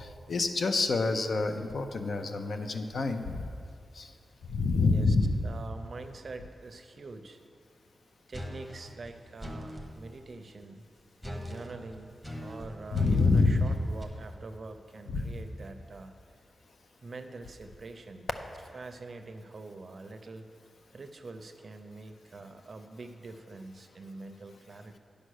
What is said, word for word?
It's just as uh, important as uh, managing time. Yes, uh, mindset is huge. Techniques like uh, meditation, journaling, or uh, even a short walk after work can create that uh, mental separation. It's fascinating how uh, little rituals can make uh, a big difference in mental clarity.